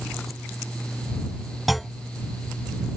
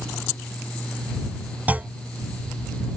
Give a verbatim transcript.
(no speech)